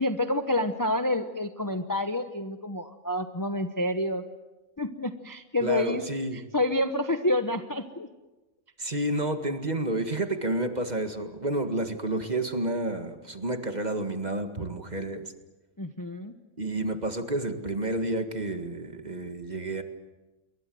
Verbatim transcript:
siempre como que lanzaban el, el comentario y uno como, ah, tómame en serio, que Claro, soy, sí. soy bien profesional. Sí, no, te entiendo. Y fíjate que a mí me pasa eso. Bueno, la psicología es una, pues, una carrera dominada por mujeres. Ujú. Y me pasó que desde el primer día que eh, llegué